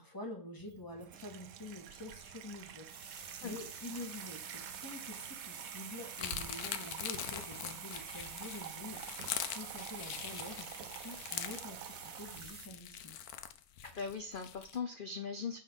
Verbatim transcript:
Parfois, l'horloger doit alors fabriquer une pièce sur mesure. Mais imaginez que tant que c'est possible, il y a un beau effet de garder les pièces d'origine, conserver la valeur et surtout l'authenticité du mécanisme. Bah oui, c'est important parce que j'imagine